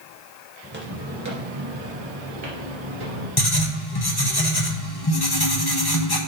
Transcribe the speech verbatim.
(no speech)